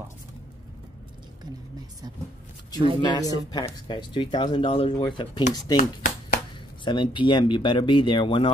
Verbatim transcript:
You're gonna mess up. Two massive packs, guys. three thousand dollars worth of Pink Stink. seven P M You better be there. One